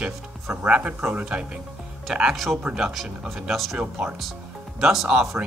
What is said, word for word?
shift from rapid prototyping to actual production of industrial parts, thus offering